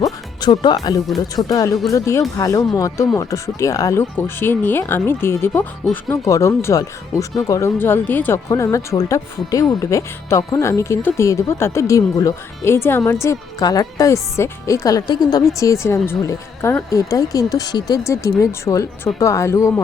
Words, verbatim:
ছোট আলুগুলো ছোট আলুগুলো দিয়েও ভালো মতো মটরশুঁটি আলু কষিয়ে নিয়ে আমি দিয়ে দেব উষ্ণ গরম জল উষ্ণ গরম জল দিয়ে যখন আমার ঝোলটা ফুটে উঠবে তখন আমি কিন্তু দিয়ে দেব তাতে ডিমগুলো। এই যে আমার যে কালারটা এসছে এই কালারটাই কিন্তু আমি চেয়েছিলাম ঝোলে, কারণ এটাই কিন্তু শীতের যে ডিমের ঝোল ছোট আলু ও